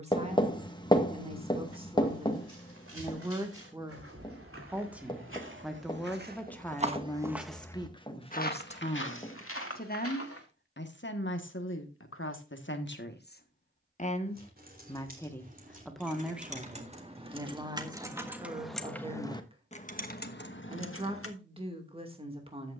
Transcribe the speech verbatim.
silence, and they spoke slowly, and their words were halting, like the words of a child learning to speak for the first time. To them, I send my salute across the centuries, and my pity upon their shoulder that lies at the curve of their neck, and a drop of dew glistens upon it